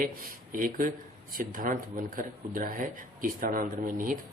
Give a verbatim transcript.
एक सिद्धांत बनकर उभरा है कि स्थानांतर में निहित